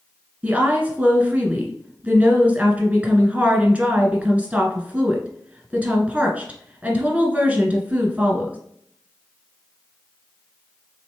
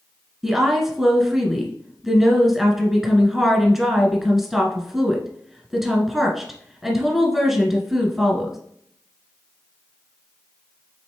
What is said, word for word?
The eyes flow freely. The nose, after becoming hard and dry, becomes stopped with fluid. The tongue parched, and total aversion to food follows.